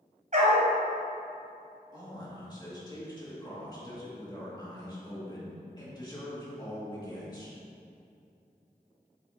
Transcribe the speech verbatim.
Paul says take us to the cross, does it with our eyes open, and deserves all we get.